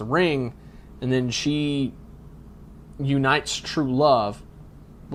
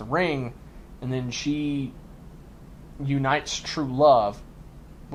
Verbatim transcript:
the ring, and then she unites true love